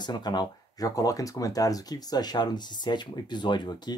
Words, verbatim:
no canal. Já coloca nos comentários o que vocês acharam desse sétimo episódio aqui.